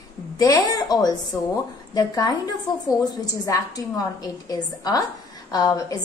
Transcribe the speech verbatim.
There also the kind of a force which is acting on it is a uh, is